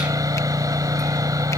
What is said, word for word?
(no speech)